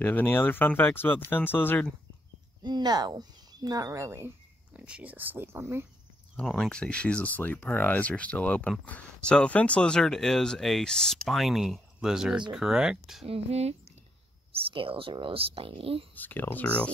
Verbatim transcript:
you have any other fun facts about the fence lizard? No, not really. And she's asleep on me. I don't think she's asleep. Her eyes are still open. So a fence lizard is a spiny lizard, lizard. correct? Mm-hmm. Scales are real spiny. Scales are real